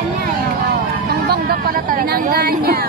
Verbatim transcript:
Ang bangga pala talaga. Pinangga niya.